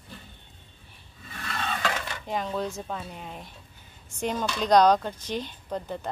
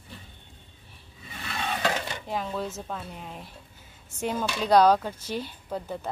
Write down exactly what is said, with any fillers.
हे आंघोळीचं पाणी आहे. सेम आपली गावाकडची पद्धत आहे.